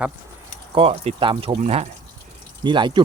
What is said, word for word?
ครับก็ติดตามชมนะฮะมีหลายจุด